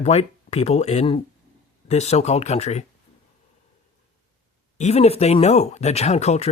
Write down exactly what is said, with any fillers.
white people in this so-called country, even if they know that John Coltrane